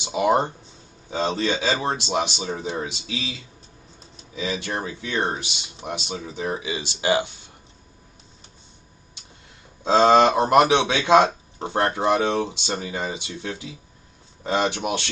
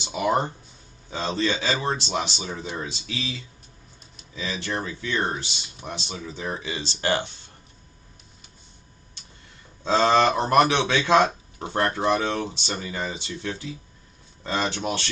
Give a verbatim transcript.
R. Uh, Leah Edwards, last letter there is E. And Jeremy Fears, last letter there is F. Uh, Armando Bacot, refractor auto, seventy-nine of two fifty. Uh, Jamal Sheep.